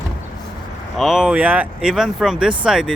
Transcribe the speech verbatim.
Oh yeah, even from this side